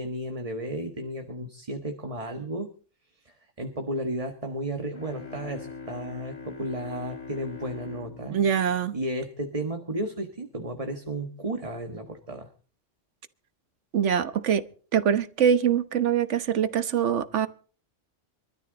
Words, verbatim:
en I M D B y tenía como un siete, algo. En popularidad está muy arriba, bueno, está eso, está, es popular, tiene buena nota. Ya. Y este tema curioso, distinto, como aparece un cura en la portada. Ya, ok. ¿Te acuerdas que dijimos que no había que hacerle caso a